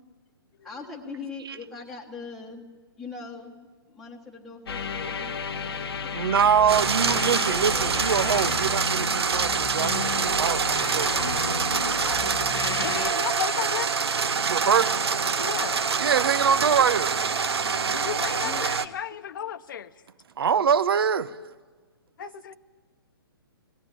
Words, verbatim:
I'll take the hit if I got the, you know, money to the door. No, you listen, listen, you a hoe. You're not going to be money, so I'm going to be all the first? Yeah, it's hanging on the door right here. I didn't even go upstairs. I don't know, it's right here.